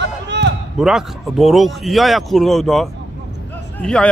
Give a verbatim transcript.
Burak Doruk iyi ayak kurdu orada. İyi ayak.